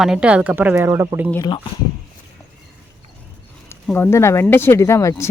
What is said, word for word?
பண்ணிவிட்டு அதுக்கப்புறம் வேரோட பிடுங்கிடலாம். இங்கே வந்து நான் வெண்டை செடி தான் வச்சேன்.